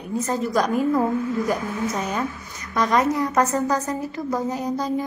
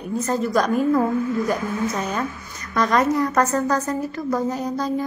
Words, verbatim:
Ini saya juga minum, juga minum saya. Makanya pasien-pasien itu banyak yang tanya,